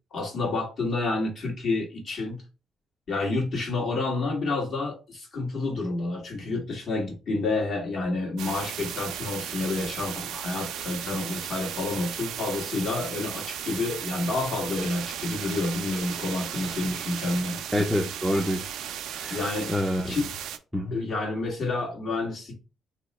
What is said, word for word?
Aslında baktığında yani Türkiye için yani yurt dışına oranla biraz daha sıkıntılı durumdalar. Çünkü yurt dışına gittiğinde he- yani maaş beklentin olsun ya da yaşam hayat kaliten vesaire falan olsun fazlasıyla öne açık gibi yani daha fazla öne açık gibi duruyor. Bilmiyorum bu konu hakkında senin düşüncen ne? Evet, evet, doğru diyorsun. Yani Ee, ki hı. yani mesela mühendislik